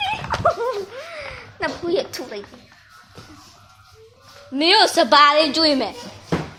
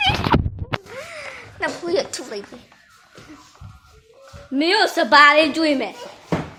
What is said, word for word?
那不也吐了一遍？没有十八的注意没？